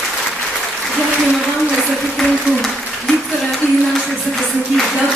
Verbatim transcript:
Дякуємо вам за підтримку Віктора і наших захисників.